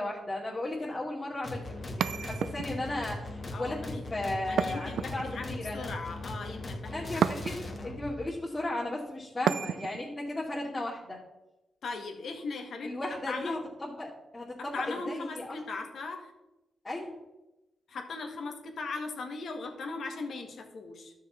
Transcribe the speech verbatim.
واحده انا بقول لك انا اول مره اعمل حسساني ان انا ولدت في عند بتاع كبير بسرعه. اه يمكن انت انت ما بتقوليش بسرعه، انا بس مش فاهمه يعني احنا كده فردنا واحده. طيب احنا يا حبيبتي الوحده دي هتطبق هتطبق ازاي؟ خمس قطع صح؟ ايوه حطينا الخمس قطع على صينيه وغطيناهم عشان ما ينشفوش.